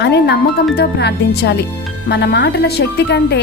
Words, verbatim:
అనే నమ్మకంతో ప్రార్థించాలి. మన మాటల శక్తి కంటే